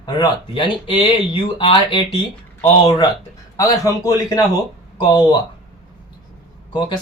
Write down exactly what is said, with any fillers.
रत, यानी ए you R A T औरत। अगर हमको लिखना हो कौवा, कौ